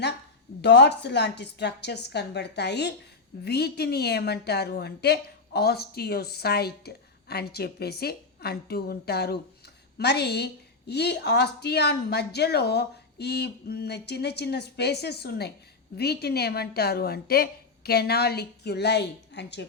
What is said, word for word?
Dots లాంటి structures కనబడతాయి. వీటిని ఏమంటారు అంటే ఆస్టియోసైట్ అని చెప్పేసి అంటూ ఉంటారు. మరి ఈ ఆస్టియాన్ మధ్యలో ఈ చిన్న చిన్న స్పేసెస్ ఉన్నాయి, వీటిని ఏమంటారు అంటే కెనాలిక్యులై అని చెప్పి